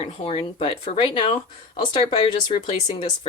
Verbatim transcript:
horn, but for right now, I'll start by just replacing this